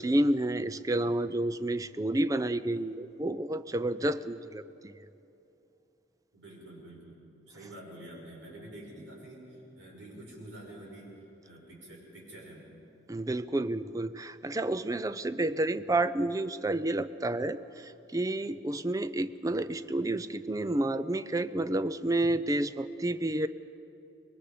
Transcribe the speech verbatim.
Scene है, इसके अलावा जो उसमें स्टोरी बनाई गई है वो बहुत ज़बरदस्त मुझे लगती है। बिल्कुल, बिल्कुल। सही बात बोली आपने। मैंने भी देखी थी काफ़ी अ, दिल को छू जाने वाली अ, पिक्चर पिक्चर है वो। बिल्कुल, बिल्कुल। अच्छा, उसमें सबसे बेहतरीन पार्ट मुझे उसका ये लगता है कि उसमें एक मतलब स्टोरी उसकी इतनी मार्मिक है कि मतलब उसमें देशभक्ति भी है,